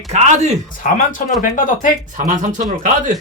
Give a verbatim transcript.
가드 사만 천으로 뱅가드 어택, 사만 삼천으로 가드,